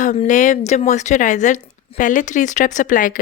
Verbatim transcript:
हमने जब मॉइस्चराइज़र पहले थ्री स्टेप्स अप्लाई